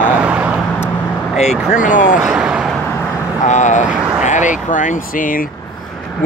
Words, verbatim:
Uh, a criminal uh, at a crime scene